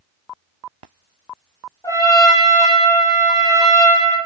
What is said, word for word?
(no speech)